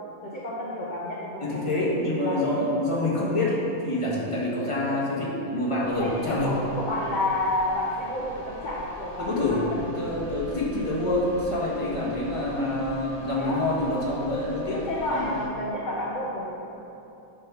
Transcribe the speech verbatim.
Tớ chỉ quan tâm, kiểu, cảm nhận thôi. Ừ, thì thế, nhưng mà do do mình không biết ấy, thì giả sử tại vì cậu ra siêu thị mua vàng bao giờ Thế cũng thì trao đổi. sở thích của bạn là bạn sẽ mua từ tâm trạng, kiểu, Tớ bạn có thử, muốn tớ tớ thích thì tớ mua, sau này thấy cảm thấy mà mà dòng nó ngon thì lần sau tớ lại mua tiếp. Những cái loại mà cần nhất là bạn mua rồi.